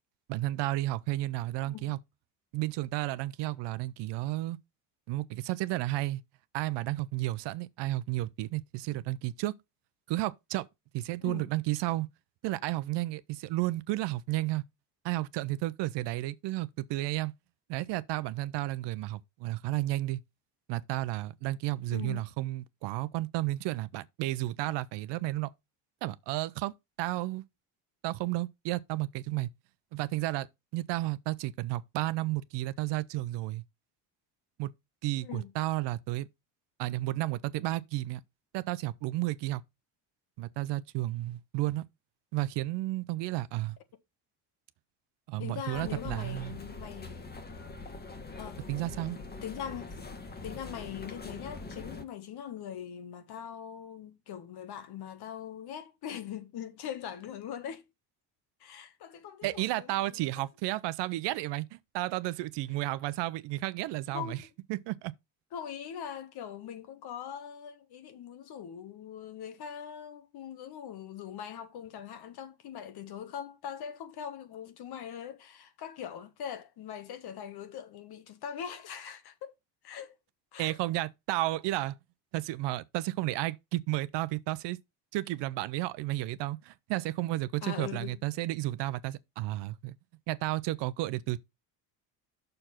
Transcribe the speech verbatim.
Bản thân tao đi học hay như nào tao đăng ký học, bên trường ta là đăng ký học là đăng ký ờ, một cái sắp xếp rất là hay. Ai mà đang học nhiều sẵn ấy, ai học nhiều tí này thì sẽ được đăng ký trước, cứ học chậm thì sẽ luôn được đăng ký sau. Tức là ai học nhanh ấy thì sẽ luôn cứ là học nhanh ha, ai học chậm thì thôi cứ ở dưới đáy đấy, cứ học từ từ nha em. Đấy thì là tao, bản thân tao là người mà học gọi là khá là nhanh đi, là tao là đăng ký học dường như là không quá quan tâm đến chuyện là bạn bè rủ tao là phải lớp này lớp nọ. Tao bảo ờ không, tao tao không đâu, ý là tao mặc kệ chúng mày. Và thành ra là như tao à, tao chỉ cần học ba năm một kỳ là tao ra trường rồi. Một kỳ của Ừ. tao là tới, à nhầm, một năm của tao tới ba kỳ mẹ ạ. Thế là tao chỉ học đúng mười kỳ học mà tao ra trường luôn á. Và khiến tao nghĩ là à, ờ, Tính mọi thứ ra nó nếu thật mà mày là mày ờ, tính ra sao. tính ra tính ra mày như thế nhá, chính mày chính là người mà tao kiểu người bạn mà tao ghét trên giảng đường luôn đấy. Tao sẽ không thích Ê, ý học là với tao mày. chỉ học thôi á mà sao bị ghét vậy mày? Tao tao thật sự chỉ ngồi học mà sao bị người khác ghét là sao mày? Không, không, ý là kiểu mình cũng có ý định muốn rủ người khác, rủ rủ mày học cùng chẳng hạn, trong khi mày lại từ chối, không tao sẽ không theo chúng mày đấy, các kiểu, thế là mày sẽ trở thành đối tượng bị chúng ta ghét. Ê không nha, tao ý là thật sự mà tao sẽ không để ai kịp mời tao vì tao sẽ chưa kịp làm bạn với họ, mày hiểu ý tao không? Thế là sẽ không bao giờ có À, trường hợp là người ừ. ta sẽ định rủ tao và tao sẽ à, nhà tao chưa có cơ hội để từ